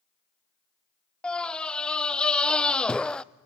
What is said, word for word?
(no speech)